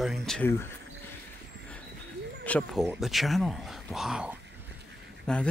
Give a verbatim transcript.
going to support the channel. Wow. Now